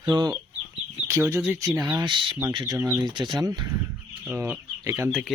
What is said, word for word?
তো কেউ যদি চীনা হাঁস মাংসের জন্য নিতে চান তো এখান থেকে